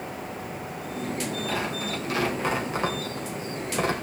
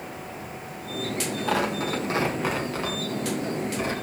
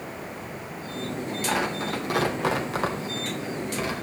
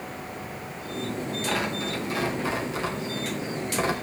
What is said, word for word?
(no speech)